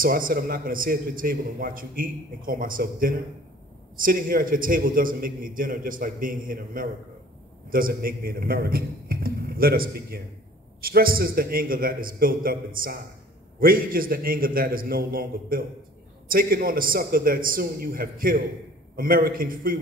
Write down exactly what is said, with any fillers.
So I said, I'm not going to sit at your table and watch you eat and call myself dinner. Sitting here at your table doesn't make me dinner, just like being here in America doesn't make me an American. Let us begin. Stress is the anger that is built up inside. Rage is the anger that is no longer built. Taking on the sucker that soon you have killed. American free